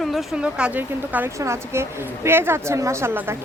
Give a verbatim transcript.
সুন্দর সুন্দর কাজের কিন্তু কালেকশন আজকে পেয়ে যাচ্ছেন মাশাআল্লাহ।